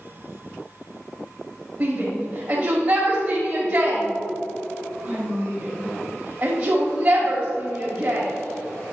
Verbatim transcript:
leaving, and you'll never see me again. I'm leaving, and you'll never see me again.